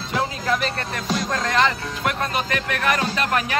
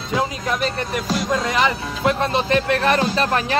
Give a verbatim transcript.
La única vez que te fui fue real, fue cuando te pegaron, te bañaron.